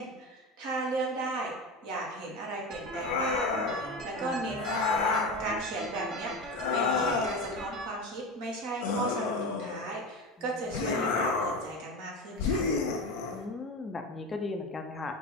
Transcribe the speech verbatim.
ถ้าเลือกได้อยากเห็นอะไรเปลี่ยนแปลงบ้างแล้วก็เน้นว่าการเขียนแบบนี้เป็นแค่การสะท้อนความคิดไม่ใช่ข้อสรุปสุดท้ายก็จะช่วยให้เราเปิดใจกันมากขึ้นค่ะแบบนี้ก็ดีเหมือนกันค่ะ